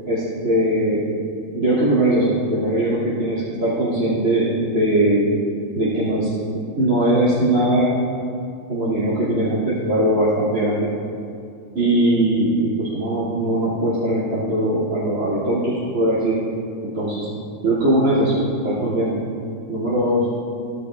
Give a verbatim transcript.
Este, yo creo que primero es eso, primero yo creo que tienes que estar consciente de, de que no es, no es nada como el dinero que tienes antes, es algo bastante grande y, y pues uno, uno no puede estar aventándolo a lo, a lo tonto, se puede decir. Entonces, yo creo que una es eso, estar consciente. Número dos,